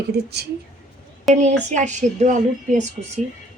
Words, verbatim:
রেখে দিচ্ছি। নিয়ে এসেছি আর সেদ্ধ আলু পেঁয়াজ কুচি